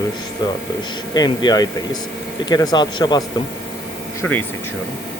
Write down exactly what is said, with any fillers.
Dış, dış, M D I'dayız. Bir kere sağ tuşa bastım. Şurayı seçiyorum.